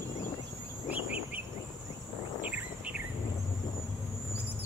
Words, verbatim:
(no speech)